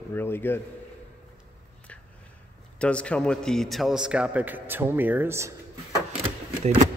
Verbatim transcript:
Really good. Does come with the telescopic tow mirrors. They